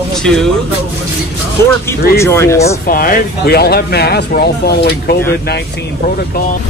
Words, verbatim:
two, four people Three, join four, us. five. We all have masks. We're all following COVID nineteen protocol.